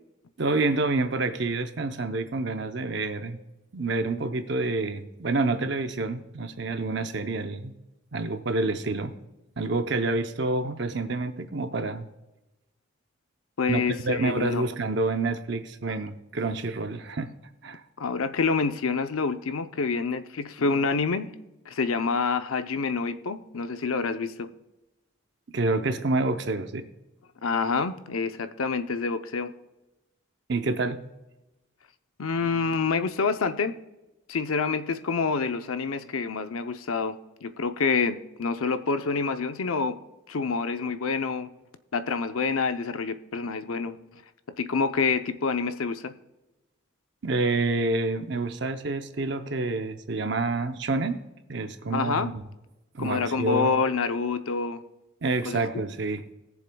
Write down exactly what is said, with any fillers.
Todo bien, todo bien por aquí, descansando y con ganas de ver, ver un poquito de, bueno, no televisión, no sé, alguna serie, al- algo por el estilo, algo que haya visto recientemente como para no Pues perderme eh, horas no, buscando en Netflix o en Crunchyroll. ahora que lo mencionas, lo último que vi en Netflix fue un anime que se llama Hajime no Ippo, no sé si lo habrás visto. Creo que es como de boxeo, sí. Ajá, exactamente, es de boxeo. ¿Y qué tal? Mm, me gustó bastante, sinceramente es como de los animes que más me ha gustado. Yo creo que no solo por su animación, sino su humor es muy bueno, la trama es buena, el desarrollo de personajes es bueno. ¿A ti como qué tipo de animes te gusta? Eh, me gusta ese estilo que se llama shonen, que es como, Ajá, como como Dragon acción. Ball, Naruto, cosas así. Exacto, sí.